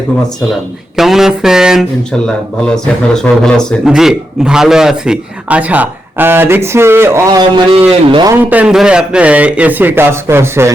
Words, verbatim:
কেমন আছেন? ইনশাআল্লাহ ভালো আছি, আপনারা সবাই ভালো আছেন? জি ভালো আছি। আচ্ছা দেখছি মানে লং টাইম ধরে আপনি এসি কাজ করছেন,